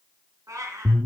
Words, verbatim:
(no speech)